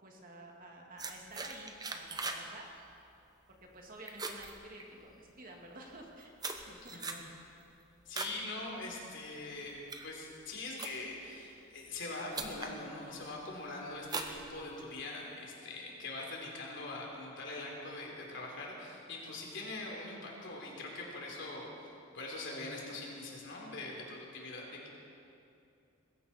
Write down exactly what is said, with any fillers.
pues a, a, a estar ahí, ¿verdad? Porque pues obviamente nadie quiere que lo despidan, ¿verdad? Sí, no, este, pues sí es que se va acumulando, ¿no? Se va acumulando este tiempo de tu día, este, que vas dedicando a como tal el acto de, de trabajar, y pues sí tiene un impacto, y creo que por eso, por eso se ven estos índices, ¿no? De, de productividad. De